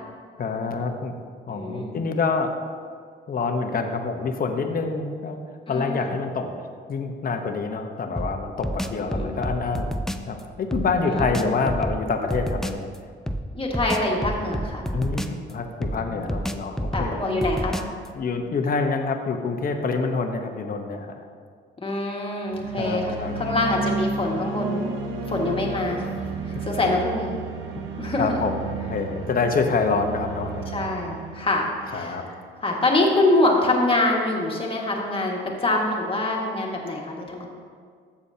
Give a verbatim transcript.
ครับของที่นี่ก็ร้อนเหมือนกันครับผมมีฝนนิดหนึ่งก็ตอนแรกอยากให้มันตกยิ่งนานกว่านี้เนาะแต่แบบว่ามันตกแป๊บเดียวแล้วมันก็อั้นๆครับเฮ้ยคุณบ้านอยู่ไทยหรือว่าแบบอยู่ต่างประเทศครับอยู่ไทยแต่อยู่ภาคเหนือค่ะอืมภาคอยู่ภาคเหนือเนาะเนาะอ่ะตัวอยู่ไหนคะอยู่อยู่ไทยเหมือนกันครับอยู่กรุงเทพปริมณฑลเนะครับอยู่นนท์เนี่ยครับอืมโอเคข้างล่างอาจจะมีฝนข้างบนฝนยังไม่มาสงสัยแล้วพรุ่งนี้ครับผมจะได้ช่วยคลายร้อนนะครับใช่ค่ะใช่ครับค่ะตอนนี้คุณหมวกทำงานอยู่ใช่ไหมคะทำงานประจำหรือว่าทำงานแบบไหนคะหรือทำ